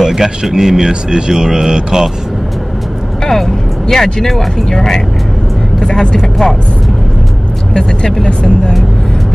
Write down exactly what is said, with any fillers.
What, a gastrocnemius is your uh, calf. Oh, yeah, do you know what? I think you're right. Because it has different parts. There's the tibialis and the